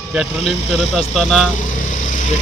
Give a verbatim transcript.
patrolling करत असताना